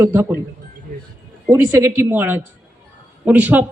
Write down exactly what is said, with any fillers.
শ্রদ্ধা করি। উনি সেক্রেটারি মহারাজ, উনি সব